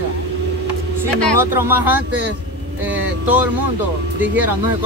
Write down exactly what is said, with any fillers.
Si nosotros más antes, eh, todo el mundo dijera, no se